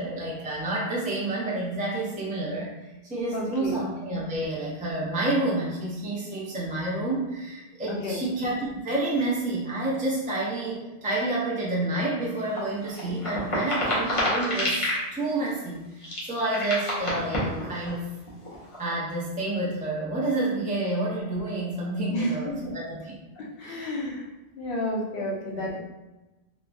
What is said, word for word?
like uh, not the same one, but exactly similar. She just threw Okay. something away, like her my room, and she he sleeps in my room. It she Okay. kept it very messy. I just tidy tidy up it in the night before going to sleep, and when I came home, it was too messy. So I just uh, like kind of had this thing with her. What is this behavior? What are you doing? Something, you know. So that's the thing. Yeah, okay, okay. That